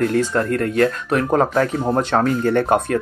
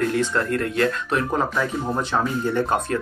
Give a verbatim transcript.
Release कर ही रही है। तो इनको लगता है कि मोहम्मद शामी इनके लिए काफ़ी